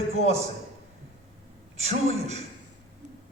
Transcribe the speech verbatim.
коси. Чуєш?